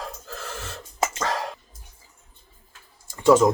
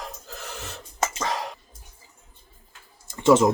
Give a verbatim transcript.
到时候